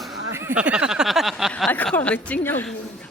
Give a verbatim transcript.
아, 그걸 왜 찍냐고.